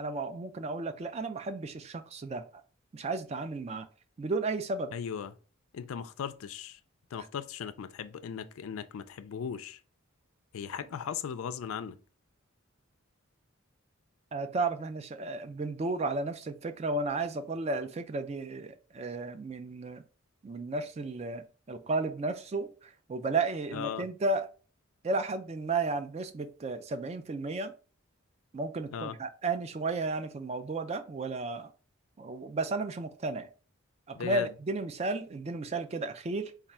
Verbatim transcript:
انا ممكن اقول لك لا، انا ما بحبش الشخص ده، مش عايز اتعامل معاه بدون اي سبب. ايوه، انت ما اخترتش انت ما اخترتش انك ما تحب انك انك ما تحبهوش. هي حاجة حصلت غصب عنك. آه، تعرف احنا ش... آه، بندور على نفس الفكرة، وانا عايز اطلع الفكرة دي آه، من من نفس ال- القالب نفسه، وبلاقي انك اه. انت الى حد ما يعني بنسبة سبعين في المية ممكن تكون اه. حقاني شوية يعني في الموضوع ده، ولا بس انا مش مقتنع. اقنعني، بجد. اديني مثال، اديني مثال كده اخير.